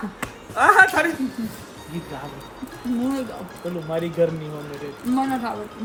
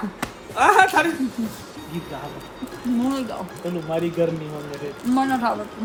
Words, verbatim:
આ થાળી ગીત ગાવ મને ગાવ પેલું મારી ઘરની મને રે મને આવડતું